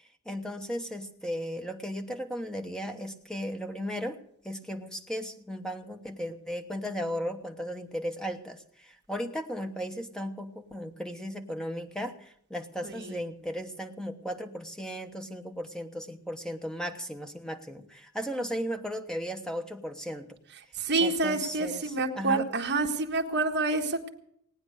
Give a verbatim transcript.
Entonces, este, lo que yo te recomendaría es que lo primero es que busques un banco que te dé cuentas de ahorro con tasas de interés altas. Ahorita, como el país está un poco con crisis económica, las tasas de Sí, interés están como cuatro por ciento, cinco por ciento, seis por ciento máximo, así máximo. Hace unos años me acuerdo que había hasta ocho por ciento. sí, ¿sabes qué? Sí me Entonces, acuerdo, ajá, ajá, sí me acuerdo eso.